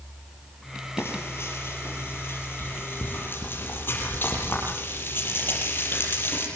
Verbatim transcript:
(no speech)